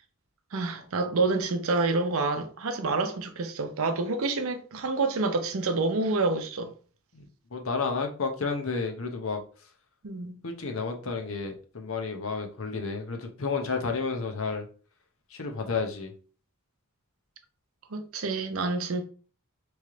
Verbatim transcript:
아, 나, 너는 진짜 이런 거 안, 하지 말았으면 좋겠어. 나도 호기심에 한 거지만 나 진짜 너무 후회하고 있어. 뭐 나는 안 할 것 같긴 한데 그래도 막 음. 후유증이 남았다는 게 좀 많이 마음에 걸리네. 그래도 병원 잘 다니면서 잘 치료 받아야지. 그렇지. 난 진짜